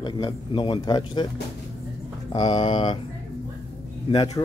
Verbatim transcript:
like not, no one touched it. Uh, natural.